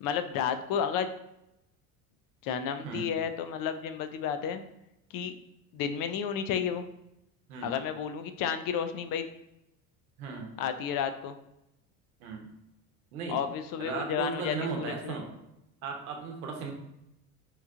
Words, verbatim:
मतलब रात को अगर जन्मती है हम्म। तो मतलब सिंपल सी बात है कि दिन में नहीं होनी चाहिए वो। हम्म। अगर मैं बोलूँ कि चांद की रोशनी भाई हम्म। आती है रात को हम्म। नहीं, और फिर सुबह वो रात को जवान हो उनका जाती जन्म है होता है, सूरज से। सुनो। आप आप थोड़ा सिम